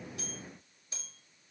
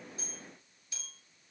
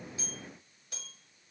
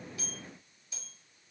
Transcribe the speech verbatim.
(no speech)